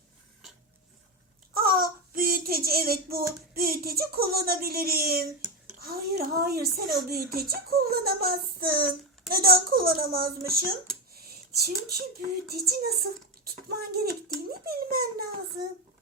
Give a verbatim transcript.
Aa, büyüteci, evet bu büyüteci kullanabilirim. Hayır hayır, sen o büyüteci kullanamazsın. Neden kullanamazmışım? Çünkü büyüteci nasıl tutman gerektiğini bilmen lazım.